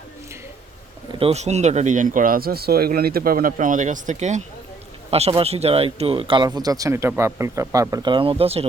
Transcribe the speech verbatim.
এটাও সুন্দর একটা ডিজাইন করা আছে। সো এগুলো নিতে পারবেন আপনি আমাদের কাছ থেকে। পাশাপাশি যারা একটু কালারফুল চাচ্ছেন, এটা পার্পল পার্পল কালার মধ্যে আছে, এটা